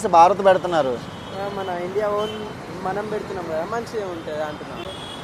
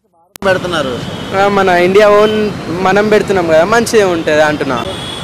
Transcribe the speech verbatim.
భారత్ పెడుతున్నారు మన India own మనం పెడుతున్నాం కదా మంచిగా ఉంటుంది అంటున్నా